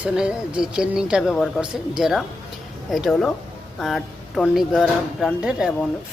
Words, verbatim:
পিছনে যে চেননিংটা ব্যবহার করছে জেরা, এটা হলো টর্নি ব্র্যান্ডের এবং